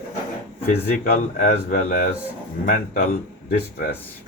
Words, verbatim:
physical as well as mental distress.